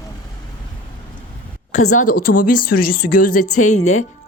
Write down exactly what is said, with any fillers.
Kazada otomobil sürücüsü Gözde T ile